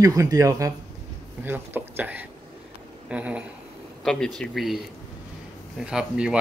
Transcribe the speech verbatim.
อยู่คนเดียวครับไม่ต้องตกใจนะฮะก็มีทีวีนะครับมี